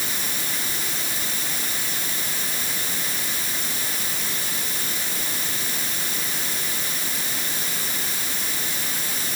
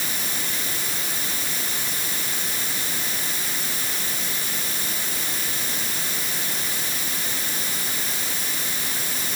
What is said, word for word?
(no speech)